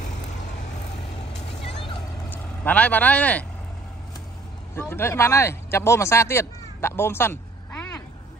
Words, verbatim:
Bạn ơi, bạn ơi này. Bạn ơi, chập bôm mà xa tiết. Đã bôm sân.